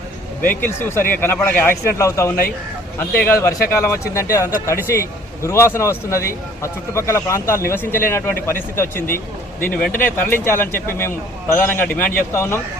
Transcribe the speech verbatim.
Vehicles సరిగా కనపడక యాక్సిడెంట్లు అవుతూ ఉన్నాయి. అంతేకాదు వర్షాకాలం వచ్చిందంటే అంతా తడిసి దుర్వాసన వస్తున్నది. ఆ చుట్టుపక్కల ప్రాంతాలు నివసించలేనటువంటి పరిస్థితి వచ్చింది. దీన్ని వెంటనే తరలించాలని చెప్పి మేము ప్రధానంగా డిమాండ్ చేస్తూ ఉన్నాం.